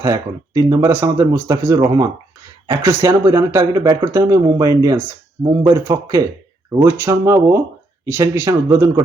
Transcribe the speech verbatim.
কোথায় এখন। তিন নম্বর আছে আমাদের মুস্তাফিজুর রহমান, একশো ছিয়ানব্বই রানের টার্গেটে ব্যাট করতে নামে মুম্বাই ইন্ডিয়ান্স। মুম্বাইয়ের পক্ষে রোহিত শর্মা ও ঈশান কিষান উদ্বোধন